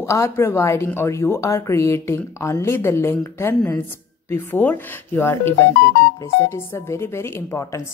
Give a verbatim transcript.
You are providing or you are creating only the link ten minutes before you are even taking place. That is a very very important